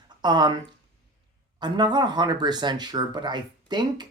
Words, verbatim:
Um, I'm not one hundred percent sure, but I think